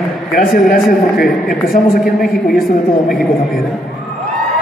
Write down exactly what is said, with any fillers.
Gracias, gracias, porque empezamos aquí en México y esto de todo México también, ¿eh?